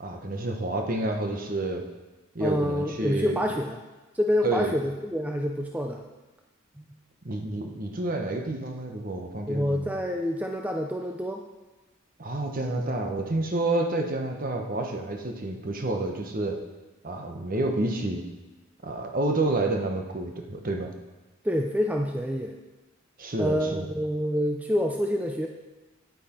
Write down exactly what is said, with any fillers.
啊，可能是滑冰啊，或者是也有可能嗯，有去滑去，雪，这边滑雪的对，资源还是不错的。你你你住在哪个地方呢？如果方便问我的话。在加拿大的多伦多。啊，加拿大，我听说在加拿大滑雪还是挺不错的，就是啊，没有比起啊欧洲来的那么贵，对吧？对吧？对，非常便宜。是的，是的。呃，去我附近的学。